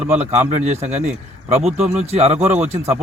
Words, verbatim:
వాళ్ళ కంప్లైంట్ చేసినా కానీ ప్రభుత్వం నుంచి అరకొరకు వచ్చింది సపోర్ట్